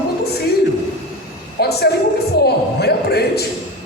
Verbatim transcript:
do filho. Pode ser a língua que for, a mãe aprende.